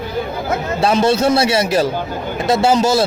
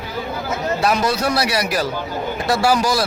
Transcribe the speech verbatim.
দাম বলছেন নাকি আঙ্কেল? এটা দাম বলেন।